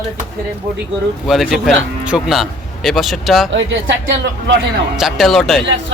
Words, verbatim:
quality frame body গরু quality frame শুকনা এই পাশেরটা ওইটা চারটা লটে নাও চারটা লটে